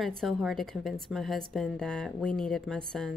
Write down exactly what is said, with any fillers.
I tried so hard to convince my husband that we needed my son